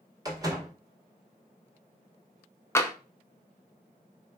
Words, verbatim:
(no speech)